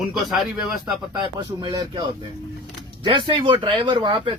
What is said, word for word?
उनको सारी व्यवस्था पता है पशु मेले क्या होते हैं। जैसे ही वो ड्राइवर वहां पे